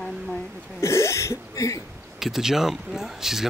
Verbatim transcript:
And my Get the jump. Yeah. She's gonna